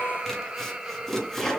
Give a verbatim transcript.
(no speech)